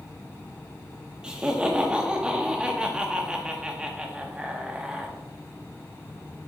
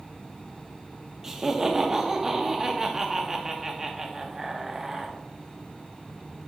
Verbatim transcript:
(no speech)